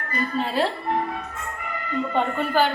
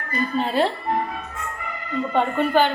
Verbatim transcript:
తింటున్నారు. ఇంక పడుకుని పాడు